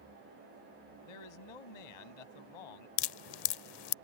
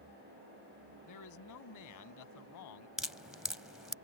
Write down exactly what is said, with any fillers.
There is no man doth the wrong